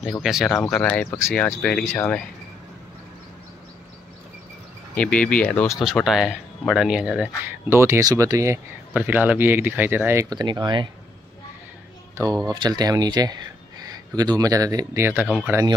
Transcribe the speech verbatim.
देखो कैसे आराम कर रहा है पक्षी आज पेड़ की छांव में। ये बेबी है दोस्तों, छोटा है, बड़ा नहीं है ज़्यादा। दो थे सुबह तो ये, पर फिलहाल अभी एक दिखाई दे रहा है, एक पता नहीं कहाँ है। तो अब चलते हैं हम नीचे, क्योंकि धूप में ज़्यादा देर तक हम खड़ा नहीं